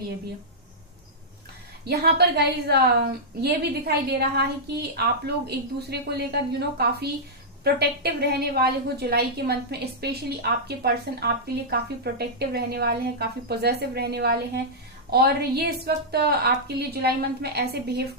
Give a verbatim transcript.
ये भी यहाँ पर गाइज ये भी दिखाई दे रहा है कि आप लोग एक दूसरे को लेकर यू नो काफी प्रोटेक्टिव रहने वाले हो जुलाई के मंथ में। स्पेशली आपके पर्सन आपके लिए काफी प्रोटेक्टिव रहने वाले हैं, काफी पॉजिटिव रहने वाले हैं और ये इस वक्त आपके लिए जुलाई मंथ में ऐसे बिहेव